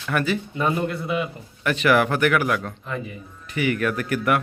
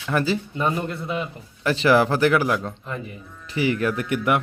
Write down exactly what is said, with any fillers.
ਹਾਂਜੀ ਨਾਨੋ ਕੇ ਸਦਾਰ ਤੋਂ। ਅੱਛਾ ਫਤਿਹਗੜ੍ਹ ਲਾਗੋਂ। ਹਾਂਜੀ ਹਾਂਜੀ ਠੀਕ ਹੈ। ਤੇ ਕਿੱਦਾਂ